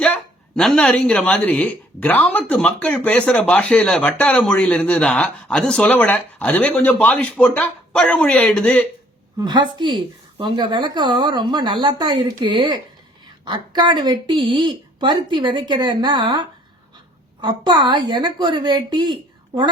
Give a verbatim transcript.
நன்னாரிங்கிற மாதிரி கிராமத்து மக்கள் பேசுற பாஷையில வட்டார மொழியில இருந்ததுன்னா அது சொலவட, அதுவே கொஞ்சம் பாலிஷ் போட்டா பழமொழி ஆயிடுது. பாஸ்கி, உங்க விளக்கம் ரொம்ப நல்லாத்தான் இருக்கு. அக்காடு வெட்டி பருத்தி விதைக்கிறேன்னா அப்பா எனக்கு ஒரு வேட்டி